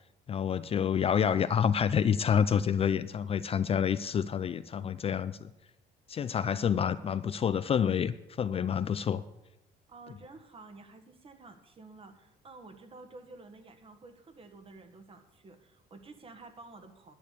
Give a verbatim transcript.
然后我就咬咬牙安排了一场周杰伦演唱会，参加了一次他的演唱会，这样子，现场还是蛮蛮不错的，氛围氛围蛮不错。哦，真好，你还去现场听了。嗯，我知道周杰伦的演唱会特别多的人都想去，我之前还帮我的朋